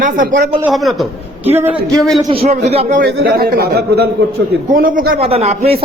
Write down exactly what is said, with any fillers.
না স্যার পরে বললে হবে না তো কিভাবে কিভাবে ইলেকশন শুরু হবে যদি আপনারা এজেন্ডা থাকে না? বাধা প্রদান করছো কি? কোনো প্রকার বাধা না। আপনি